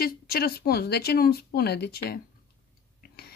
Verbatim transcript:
ce, ce răspuns? De ce nu-mi spune? De ce?